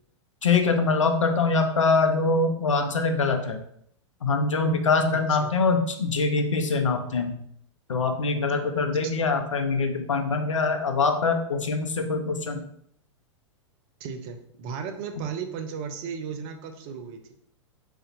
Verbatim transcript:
ठीक है, तो मैं लॉक करता हूँ, ये आपका जो आंसर है गलत है। हम जो विकास दर नापते हैं वो जी डी पी से नापते हैं। तो आपने गलत उत्तर दे दिया, आपका निगेटिव पॉइंट बन गया है। अब आप पूछिए मुझसे कोई क्वेश्चन। ठीक है। भारत में पहली पंचवर्षीय योजना कब शुरू हुई थी?